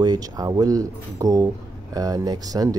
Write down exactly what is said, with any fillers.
which I will go uh, next Sunday.